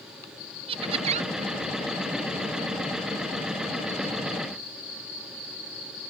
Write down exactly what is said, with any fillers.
(no speech)